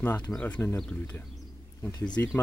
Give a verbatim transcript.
nach dem Öffnen der Blüte. Und hier sieht man,